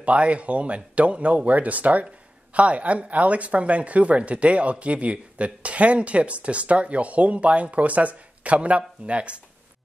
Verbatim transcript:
buy a home and don't know where to start? Hi, I'm Alex from Vancouver, and today I'll give you the ten tips to start your home buying process coming up next.